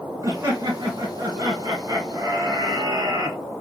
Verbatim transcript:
(no speech)